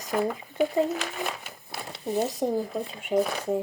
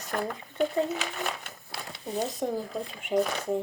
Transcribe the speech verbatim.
Się nie przygotuję. Ja się nie хочу, że chcę.